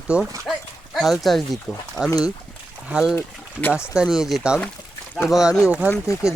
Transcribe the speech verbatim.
তো হাল চাষ দিত, আমি হাল নাস্তা নিয়ে যেতাম এবং আমি ওখান থেকে